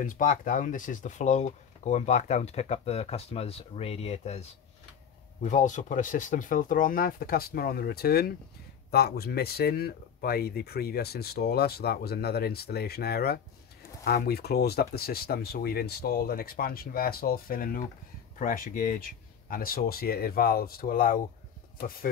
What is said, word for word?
Back down, this is the flow going back down to pick up the customer's radiators. We've also put a system filter on there for the customer on the return. That was missing by the previous installer, so that was another installation error. And we've closed up the system, so we've installed an expansion vessel, filling loop, pressure gauge and associated valves to allow for further